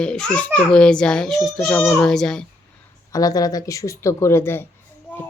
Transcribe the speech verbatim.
সুস্থ হয়ে যায়, সুস্থ সবল হয়ে যায়, আল্লাহ তাআলা তাকে সুস্থ করে দেয়।